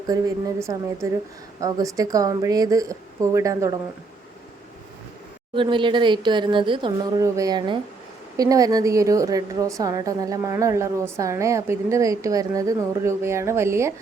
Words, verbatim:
ഒരു വരുന്നൊരു സമയത്തൊരു ഓഗസ്റ്റൊക്കെ ആകുമ്പോഴേ ഇത് പൂവിടാൻ തുടങ്ങും. ബോഗൺവില്ലയുടെ റേറ്റ് വരുന്നത് തൊണ്ണൂറ് രൂപയാണ്. പിന്നെ വരുന്നത് ഈ ഒരു റെഡ് റോസാണ് കേട്ടോ, നല്ല മണമുള്ള റോസാണ്. അപ്പോൾ ഇതിൻ്റെ റേറ്റ് വരുന്നത് നൂറ് രൂപയാണ്. വലിയ